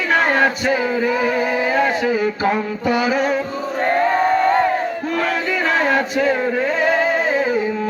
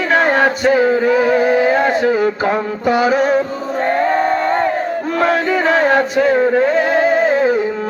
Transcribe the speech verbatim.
ছেড়ে আসে কন্তরে মদিনা ছেড়ে